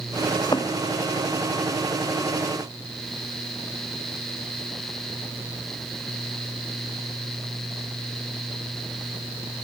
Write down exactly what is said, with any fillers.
(no speech)